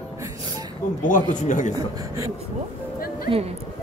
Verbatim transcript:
그럼 뭐가 더 중요하겠어? 좋아? 응.